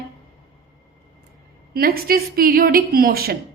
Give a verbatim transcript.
Next is periodic motion.